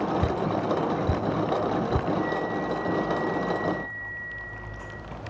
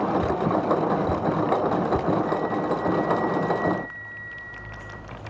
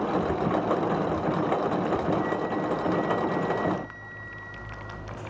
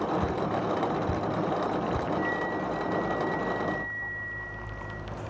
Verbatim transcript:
(no speech)